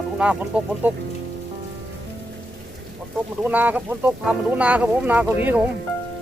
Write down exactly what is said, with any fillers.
ดูนาฝนตกฝนตกฝนตกมาดูนาครับฝนตกพามาดูนาครับผมนาเกาหลีครับผม